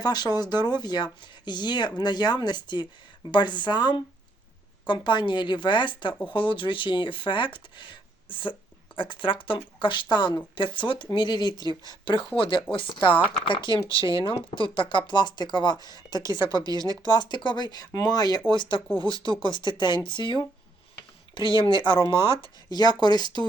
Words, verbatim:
вашого здоров'я є в наявності бальзам компанії Лівеста, охолоджуючий ефект з екстрактом каштану п'ятсот мілілітрів. Приходить ось так, таким чином. Тут така пластикова, такий запобіжник пластиковий, має ось таку густу консистенцію, приємний аромат. Я користуюсь